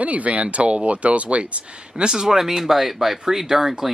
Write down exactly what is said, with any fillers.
minivan towable with those weights. And this is what I mean by, by pretty darn clean.